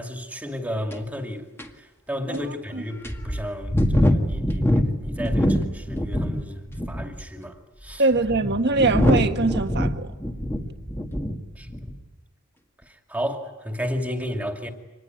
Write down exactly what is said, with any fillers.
是去那个蒙特利尔，但我那个就感觉就不不像这个你你你在这个城市，因为他们是法语区嘛。对对对，蒙特利尔会更像法国。好，很开心今天跟你聊天。